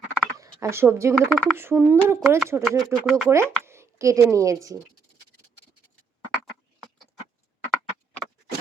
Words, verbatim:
আর সবজিগুলোকে খুব সুন্দর করে ছোট ছোট টুকরো করে কেটে নিয়েছি।